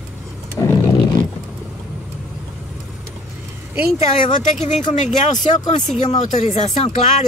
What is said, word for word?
Então, eu vou ter que vir com o Miguel. Se eu conseguir uma autorização, claro,